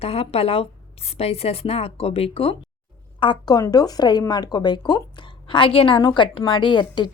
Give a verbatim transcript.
ತಹ ಪಲಾವ್ ಸ್ಪೈಸಸ್ನ ಹಾಕ್ಕೋಬೇಕು. ಹಾಕ್ಕೊಂಡು ಫ್ರೈ ಮಾಡ್ಕೋಬೇಕು. ಹಾಗೆ ನಾನು ಕಟ್ ಮಾಡಿ ಎತ್ತಿ